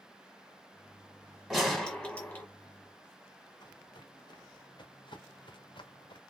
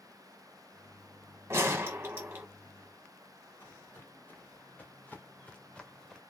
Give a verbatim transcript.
(no speech)